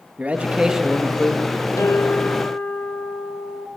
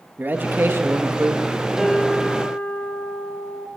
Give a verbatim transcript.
Your education will improve.